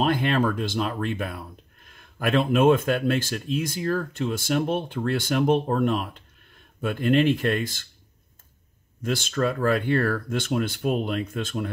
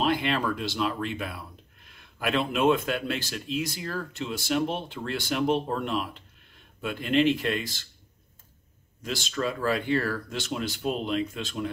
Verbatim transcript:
My hammer does not rebound. I don't know if that makes it easier to assemble, to reassemble or not. But in any case, this strut right here, this one is full length, this one has